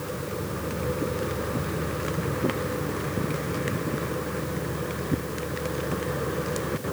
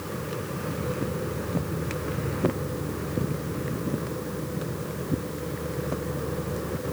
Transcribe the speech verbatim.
(no speech)